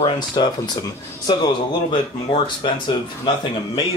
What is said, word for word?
end stuff and some stuff that was a little bit more expensive, nothing amazing.